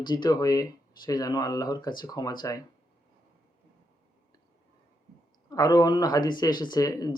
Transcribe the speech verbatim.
লজ্জিত হয়ে সে যেন আল্লাহর কাছে ক্ষমা চায়। আরও অন্য হাদিসে এসেছে